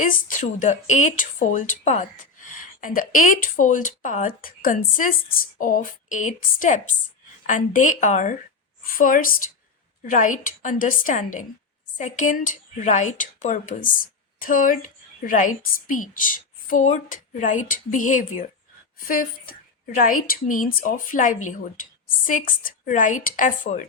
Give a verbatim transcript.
is through the Eightfold Path. And the Eightfold Path consists of eight steps, and they are: first, right understanding; second, right purpose; third, right speech; fourth, right behavior; fifth, right means of livelihood; sixth, right effort;